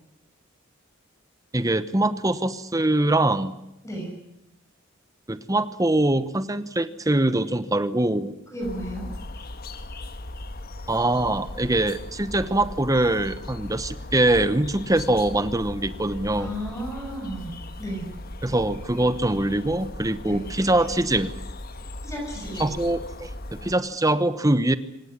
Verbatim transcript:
이게 토마토 소스랑 그 토마토 컨센트레이트도 좀 다르고, 그게 뭐예요? 아, 이게 실제 토마토를 한 몇십 개 응축해서 만들어 놓은 게 있거든요. 아, 네. 그래서 그거 좀 올리고, 그리고 네. 피자 치즈 피자 치즈. 하고, 네, 피자 치즈하고 그 위에